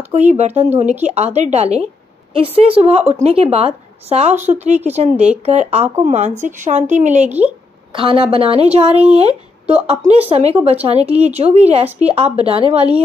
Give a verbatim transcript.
को ही बर्तन धोने की आदत डालें। इससे सुबह उठने के बाद साफ सुथरी किचन देखकर आपको मानसिक शांति मिलेगी। खाना बनाने जा रही हैं तो अपने समय को बचाने के लिए जो भी रेसिपी आप बनाने वाली हैं